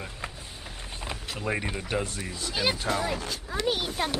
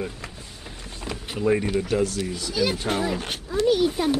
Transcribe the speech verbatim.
The lady that does these in town. I want to eat them.